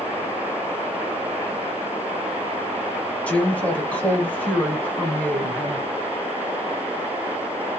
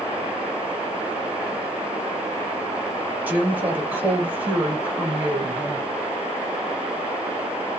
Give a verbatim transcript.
June felt a cold fury permeating him.